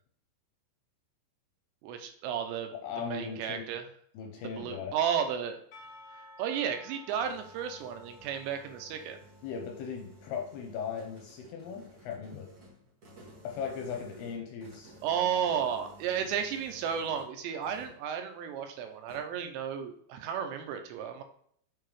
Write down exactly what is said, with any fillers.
Which oh the the main character, Lieutenant the blue. Guy. Oh the. Oh yeah, because he died in the first one and then came back in the second. Yeah, but did he properly die in the second one? I can't remember. I feel like there's like an end. He's. Oh yeah, it's actually been so long. You see, I didn't I didn't rewatch that one. I don't really know. I can't remember it too well.